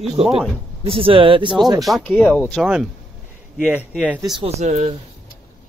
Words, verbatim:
You've got mine. This is a. This no, was on the back here all the time. Yeah, yeah. This was a.